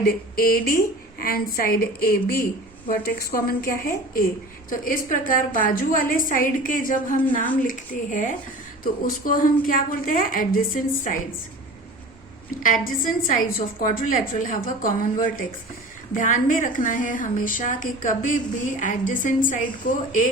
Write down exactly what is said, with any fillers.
A D and side A B, vertex common क्या है ए। तो इस प्रकार बाजू वाले साइड के जब हम नाम लिखते हैं तो उसको हम क्या बोलते हैं, adjacent sides. Adjacent sides of quadrilateral have a common vertex. ध्यान में रखना है हमेशा कि कभी भी एडजेसेंट साइड को एक